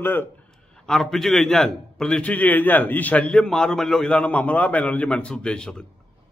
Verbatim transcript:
അർപ്പിച്ചു കഴിഞ്ഞാൽ, പ്രതീക്ഷിച്ചു കഴിഞ്ഞാൽ ഈ ശല്യം മാറുമല്ലോ. ഇതാണ് മമതാ ബാനർജി മനസ്സുദ്ദേശിച്ചത്.